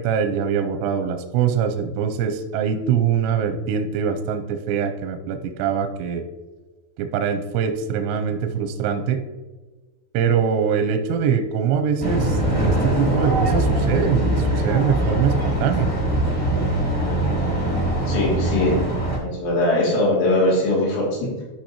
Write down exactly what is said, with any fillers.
él ya había borrado las cosas, entonces ahí tuvo una vertiente bastante fea que me platicaba que, que para él fue extremadamente frustrante, pero el hecho de cómo a veces este tipo de cosas suceden, suceden de forma espontánea. Sí, sí, es verdad, eso debe haber sido muy fuerte.